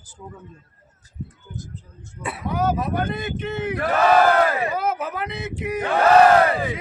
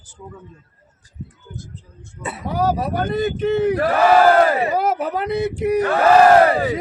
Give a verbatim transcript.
Slogan दिया माँ भवानी की जय, माँ भवानी की जय।